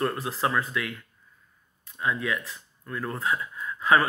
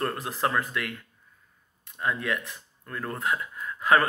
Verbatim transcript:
though it was a summer's day, and yet we know that how much